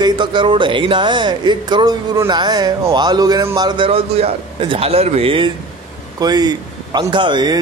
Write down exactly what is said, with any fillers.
तो करोड़ है ही ना है, एक करोड़ भी पूरा ना है, वहाँ लोग मार दे रहा तू यार। झालर भेज, कोई पंखा भेज।